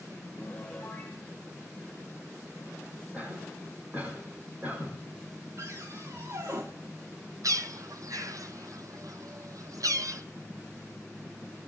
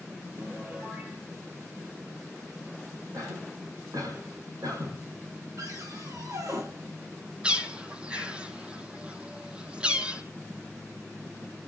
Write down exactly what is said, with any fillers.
(no speech)